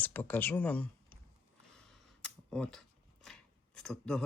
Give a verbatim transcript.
Покажу вам. От. Тут